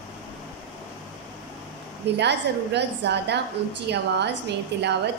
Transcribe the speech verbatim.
बिला ज़रूरत ज़्यादा ऊंची आवाज़ में तिलावत